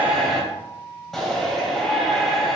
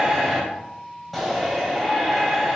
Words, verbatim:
(no speech)